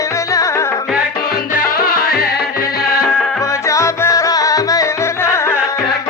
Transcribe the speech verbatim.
(no speech)